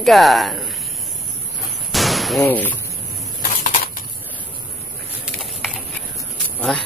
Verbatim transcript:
Kan. Nih. Wah.